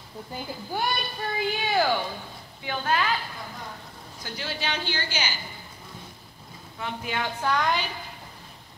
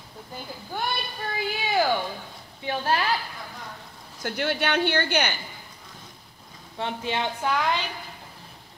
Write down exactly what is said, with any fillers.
So say it. Good for you. Feel that? Uh-huh. So do it down here again. Bump the outside.